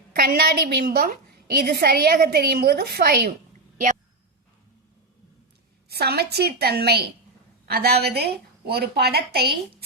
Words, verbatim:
கண்ணாடி பிம்பம், இது சரியாக தெரியும் போது ஃபைவ். சமச்சீர் தன்மை, அதாவது ஒரு படத்தை